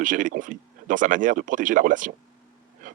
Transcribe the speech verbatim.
de gérer les conflits, dans sa manière de protéger la relation.